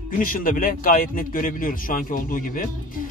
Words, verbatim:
Gün ışığında bile gayet net görebiliyoruz şu anki olduğu gibi.